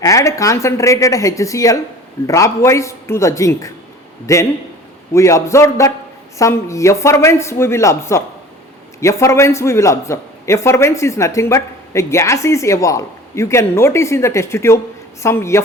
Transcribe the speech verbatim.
Add concentrated H C l dropwise to the zinc. Then we observe that some effervescence we will observe. Effervescence we will observe. Effervescence is nothing but a gas is evolved. You can notice in the test tube some